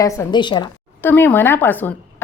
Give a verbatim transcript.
या संदेशाला तुम्ही मनापासून